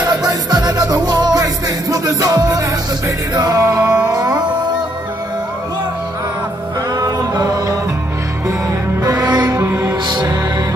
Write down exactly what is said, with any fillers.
Celebrate, start another war. Great things will dissolve, and I have to make it all.